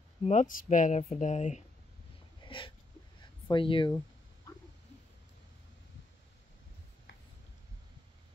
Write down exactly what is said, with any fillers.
Much better for day. For you.